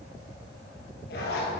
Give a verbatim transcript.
(no speech)